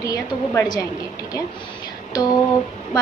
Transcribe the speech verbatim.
है तो वो बढ़ जाएंगे, ठीक है। तो